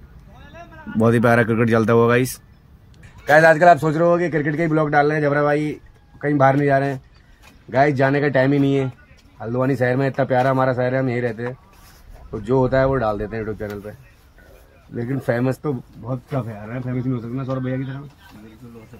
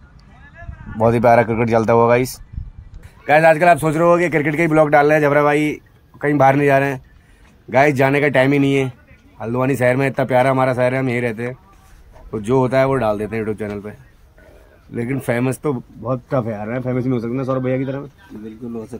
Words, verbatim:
बहुत ही प्यारा क्रिकेट चलता हुआ गाइस। गाइस आजकल आप सोच रहे हो कि क्रिकेट के ही ब्लॉग डाल रहे हैं, जबरा भाई कहीं बाहर नहीं जा रहे हैं। गाइस जाने का टाइम ही नहीं है। हल्द्वानी शहर में इतना प्यारा हमारा शहर है, हम यहीं रहते हैं, तो जो होता है वो डाल देते हैं यूट्यूब चैनल पे। लेकिन फेमस तो बहुत टफ है यार, फेमस नहीं हो सकता सौरभ भैया की तरह। बिल्कुल हो सकता